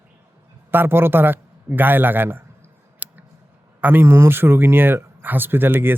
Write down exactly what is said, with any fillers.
তারপরও তারা গায়ে লাগায় না। আমি মুমূর্ষু রোগী নিয়ে হসপিটালে গিয়ে